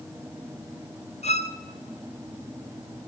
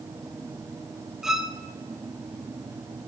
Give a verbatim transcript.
(no speech)